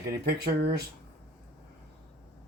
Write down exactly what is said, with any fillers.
Any pictures?